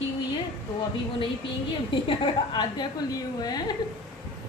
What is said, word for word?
की हुई है, तो अभी वो नहीं पियेंगी, अभी आद्या को लिए हुए हैं।